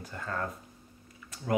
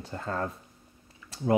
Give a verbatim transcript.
to have